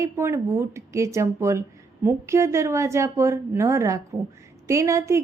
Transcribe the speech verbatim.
કંઈ પણ બૂટ કે ચંપલ મુખ્ય દરવાજા પર ન રાખવું, તેનાથી